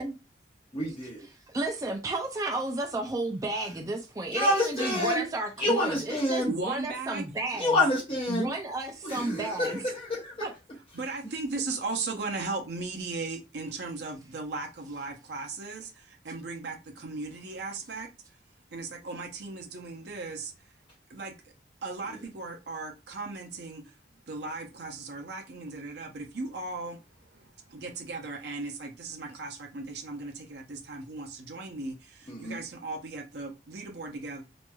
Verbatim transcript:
We did. Listen, Peloton owes us a whole bag at this point. It ain't just run us our You understand? It's just run us some bags. You understand? Run us some bags. But I think this is also going to help mediate in terms of the lack of live classes and bring back the community aspect. And it's like, oh, my team is doing this. Like, a lot of people are, are commenting the live classes are lacking and da-da-da. But if you all get together and it's like, this is my class recommendation, I'm going to take it at this time, who wants to join me? Mm-hmm. You guys can all be at the leaderboard together